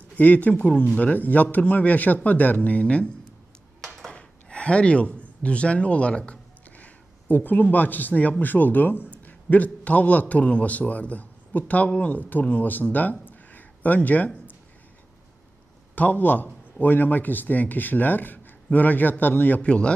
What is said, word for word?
Eğitim Kurumları Yaptırma ve Yaşatma Derneği'nin her yıl düzenli olarak okulun bahçesinde yapmış olduğu bir tavla turnuvası vardı. Bu tavla turnuvasında önce tavla oynamak isteyen kişiler müracaatlarını yapıyorlar.